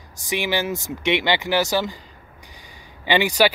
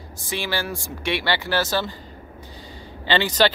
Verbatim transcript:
Siemens gate mechanism. Any second